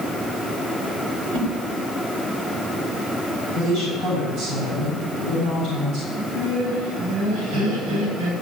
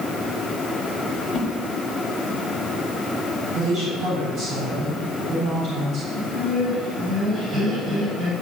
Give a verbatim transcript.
Alicia Hubbard saw it, would not answer.